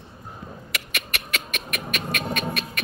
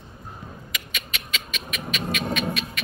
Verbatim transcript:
(no speech)